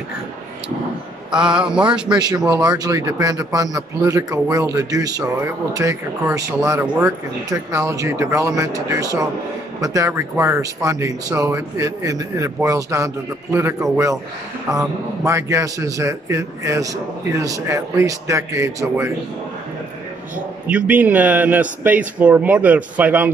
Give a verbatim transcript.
Uh, a Mars mission will largely depend upon the political will to do so. It will take, of course, a lot of work and technology development to do so, but that requires funding. So it, it, it, it boils down to the political will. Um, my guess is that it is, is at least decades away. You've been uh, in space for more than five hundred